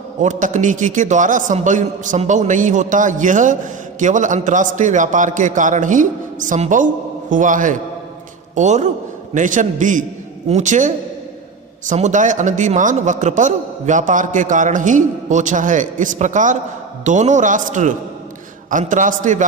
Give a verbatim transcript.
और तकनीकी के द्वारा संभव संभव नहीं होता। यह केवल अंतर्राष्ट्रीय व्यापार के कारण ही संभव हुआ है। और नेशन बी, ऊंचे समुदाय अनधिमान वक्र पर व्यापार के कारण ही पहुंचा है। इस प्रकार दोनों राष्ट्र अंतर्राष्ट्रीय